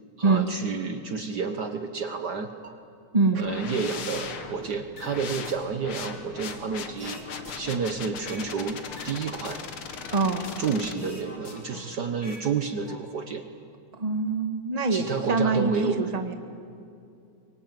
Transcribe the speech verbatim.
呃，去就是研发这个甲烷，嗯，呃，液氧的火箭。它的这个甲烷液氧火箭发动机现在是全球第一款，哦，重型的这个，就是相当于中型的这个火箭。嗯，那也是相当于技术上面。